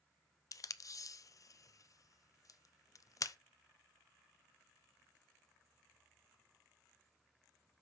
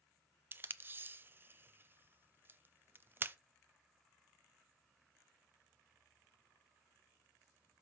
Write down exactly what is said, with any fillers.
(no speech)